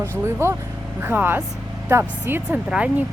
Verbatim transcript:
можливо, газ та всі центральні